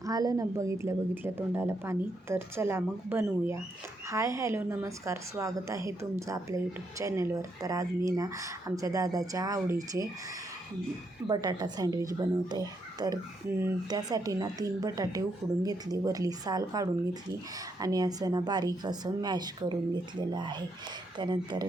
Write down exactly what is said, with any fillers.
आलं ना बघितल्या बघितल्या तोंडाला पाणी. तर चला मग बनवूया. हाय हॅलो नमस्कार, स्वागत आहे तुमचं आपल्या यूट्यूब चॅनलवर. तर आज मी ना आमच्या दादाच्या आवडीचे बटाटा सँडविच बनवते. तर त्यासाठी ना तीन बटाटे उकडून घेतले, वरली साल काढून घेतली आणि असं ना बारीक असं मॅश करून घेतलेलं आहे. त्यानंतर